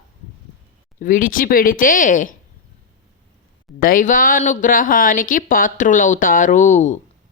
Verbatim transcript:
విడిచిపెడితే దైవానుగ్రహానికి పాత్రులవుతారు.